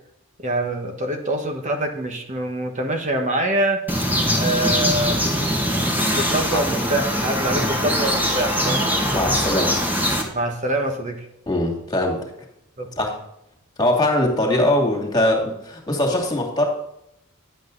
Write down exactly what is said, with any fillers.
يعني طريقة التواصل بتاعتك مش متماشية معايا. آه، بالظبط، أو مش فاهم الحاجة عليك بالظبط، أو مش فاهم. مع السلامة. مع السلامة يا صديقي. امم فهمتك. صح. هو فعلا الطريقة، وانت بص، لو شخص محترم